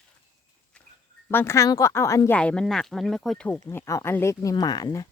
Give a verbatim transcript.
บางครั้งก็เอาอันใหญ่มันหนักมันไม่ค่อยถูกเนี่ยเอาอันเล็กนี่หมานนะ